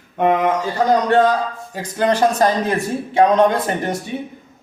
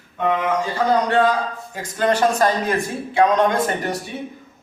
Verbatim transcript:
এখানে আমরা exclamation sign দিয়েছি, কেমন হবে সেন্টেন্সটি?